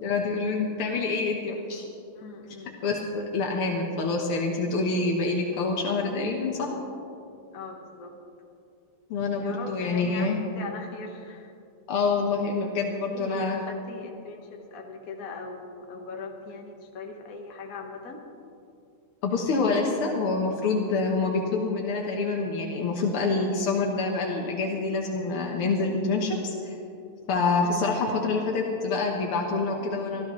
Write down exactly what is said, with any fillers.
يقعدوا يقولوا لي: "بتعملي إيه أنتِ يا وحشة؟" إمم، إمم. بس لأ هانت خلاص يعني أنتِ بتقولي باقي لِك أهو شهر تقريبًا صح؟ آه بالضبط. وأنا يا برضه رب يعني يعني يعدّي على خير. آه والله أنا بجد برضه أنتِ أنا خدتِ internships قبل كده أو أو جرّبتِ يعني تشتغلي في أي حاجة عامةً؟ آه بُصّي هو لسه، هو المفروض هُم بيطلبوا مننا تقريبًا يعني المفروض بقى الsummer ده بقى الأجازة دي لازم ننزل internships ففي الصراحة الفترة اللي فاتت بقى بيبعتوا لنا وكده وأنا